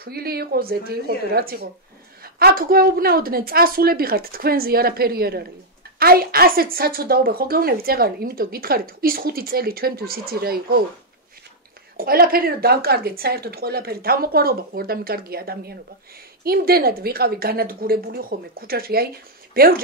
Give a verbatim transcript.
Twili იყო, ზეთი იყო, თუ რაც იყო. აქ გვეუბნაოდნენ, წასულები ხართ, თქვენზე არაფერი არ არის. Ai ასეთ საცოდაობა ხო გეუბნები წეგანი, იმიტომ გითხარით, ის ხუთი წელი ჩვენთვის იცი რა იყო? ყველაფერი რომ დავკარგეთ, საერთოდ ყველაფერი თავმოყარობა ხო არ დამიკარგია ადამიანობა. იმდენად ვიყავი განადგურებული ხოლმე ქუჩაში, აი ბევრ